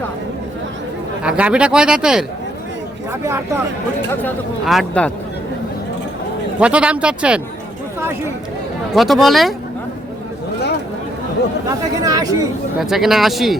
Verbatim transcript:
আর গাভিটা কয় দাঁতের? আট দাঁত। কত দাম চাচ্ছেন? কত বলে? বেচা কিনা আশি।